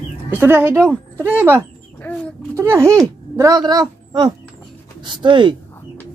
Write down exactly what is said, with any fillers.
Estudiahi dong. Estudiahi, Bah. Estudiahi. Draw, draw. Oh. Stay.